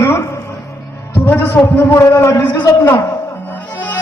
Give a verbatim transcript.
तू माझं स्वप्न मोडायला लागलीस की स्वप्न?